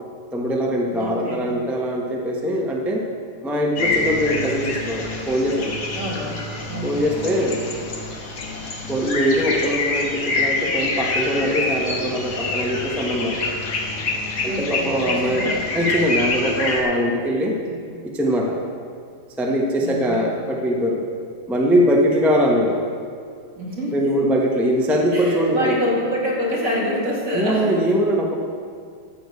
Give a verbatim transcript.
తమ్ముడు ఇలా రెండు కావాలంటారా అంటే అలా అని చెప్పేసి అంటే మా ఇంట్లో చికెన్ కలెక్ట్ చేస్తున్నాను. ఫోన్ చేస్తాను ఫోన్ చేస్తే ఫోన్ మీరు ఒక్కరంటే ఫోన్ పక్కన వాళ్ళకి చాలా పక్కన చెప్పేసి అన్నమాట. అంటే పాపం అమ్మాయి ఇచ్చిందండి. అమ్మాయి పాపం ఇంటికి వెళ్ళి ఇచ్చిందన్నమాట. సర్లే ఇచ్చేసాక పట్టుకు వెళ్ళిపోయారు. మళ్ళీ బకెట్లు కావాలన్నాడు. రెండు మూడు బకెట్లు ఎన్నిసార్లు కూడా చూడండి ఏమన్నాడు